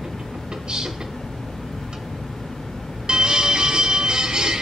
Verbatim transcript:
(no speech)